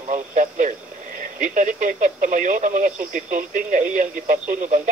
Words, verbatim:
mga settlers. Di sa lipoy sa mayor ang mga sulti-sulting nga iyang gipasunog ang